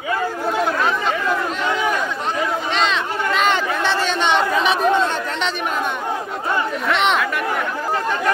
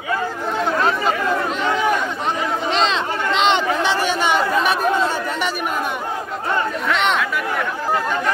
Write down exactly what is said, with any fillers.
झंडा दी मना झंडा दी मना झंडा दी मना